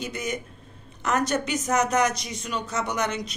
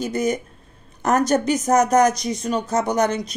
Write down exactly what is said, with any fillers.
gibi. Ancak bir saat daha açıyorsun o kabloların